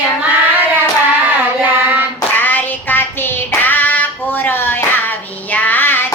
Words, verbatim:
અમારા વાલા દ્વારિકાથી ડાકોર આવ્યા